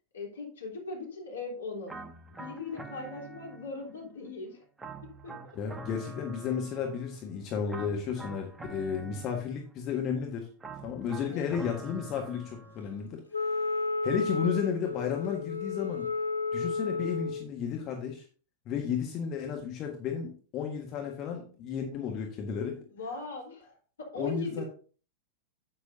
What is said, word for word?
Eee, tek çocuk ve bütün ev onun. Biriyle paylaşmak zorunda değil. Ya gerçekten bizde mesela bilirsin İç Anadolu'da yaşıyorsan eğer, e, misafirlik bizde önemlidir. Tamam mı? Özellikle hele yatılı misafirlik çok önemlidir. Hele ki bunun üzerine bir de bayramlar girdiği zaman düşünsene bir evin içinde yedi kardeş ve yedisinin de en az üçer benim on yedi tane falan yeğenim oluyor kendileri. Wow! on yedi tane on yedi.